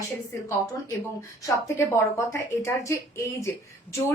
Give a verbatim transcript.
silk cotton এবং সব থেকে বড় কথা এটার যে এই যে